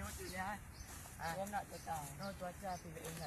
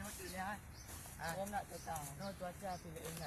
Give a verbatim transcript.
Tidak, saya nak tetap. No cuaca tidak enak.